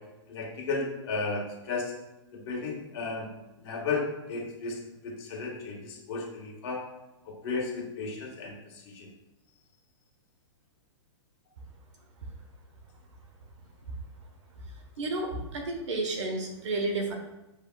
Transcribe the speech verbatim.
electrical uh, stress. The building uh, never takes risk with sudden changes. Burj Khalifa operates with patience and precision. You know, I think patience really defines